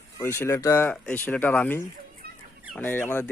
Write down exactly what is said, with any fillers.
ওই ছেলেটা এই ছেলেটার আমি মানে আমাদের